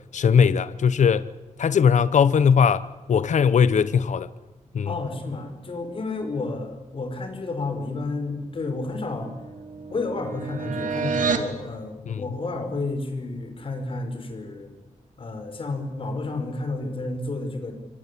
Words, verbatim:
审美的，就是它基本上高分的话，我看我也觉得挺好的。嗯。哦，是吗？就因为我我看剧的话，我一般对我很少，我也偶尔会看看剧，我看的不多。呃，我嗯。偶尔会去看一看，就是呃，像网络上能看到有的人做的这个